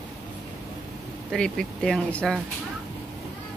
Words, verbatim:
three fifty ang isa.